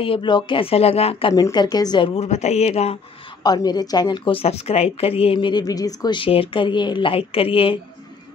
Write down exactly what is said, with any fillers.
ये ब्लॉग कैसा लगा कमेंट करके ज़रूर बताइएगा और मेरे चैनल को सब्सक्राइब करिए, मेरे वीडियोस को शेयर करिए, लाइक करिए।